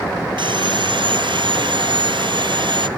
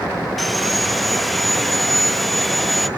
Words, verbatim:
(no speech)